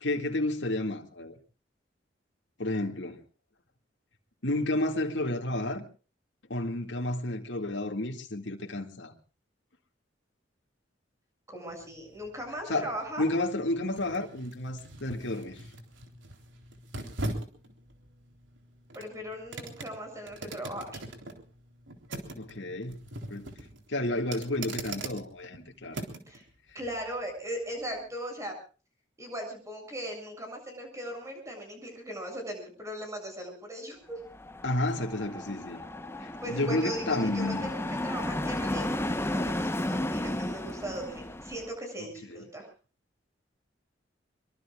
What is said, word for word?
¿Qué, qué te gustaría más? A ver, por ejemplo, ¿nunca más tener que volver a trabajar o nunca más tener que volver a dormir sin sentirte cansado? ¿Cómo así? ¿Nunca O más sea, trabajar? ¿nunca más, tra- nunca más trabajar o nunca más tener que dormir? Prefiero nunca más tener que trabajar. Ok. Claro, igual, igual suponiendo que te dan todo, obviamente, claro. Claro, e- e- exacto, o sea, igual supongo que el nunca más tener que dormir también implica que no vas a tener problemas de salud por ello. Ajá, exacto, exacto, sí, sí. Pues Yo creo que bueno, digamos, yo no tener que tam... trabajar ni dormir, sí, mira, no me gusta dormir. Siento que se Ok. disfruta.